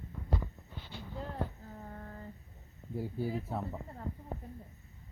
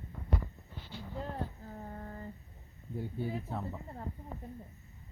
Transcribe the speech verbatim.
ഡൽഹിയരി ചാമ്പ.